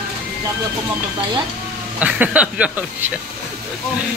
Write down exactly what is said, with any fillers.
Grabe ako mambabayad. Grabe siya. Oh.